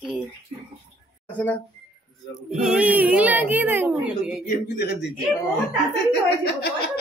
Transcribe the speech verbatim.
কি আছে না এই লাগি দেখ গেম কি দেখা দিতে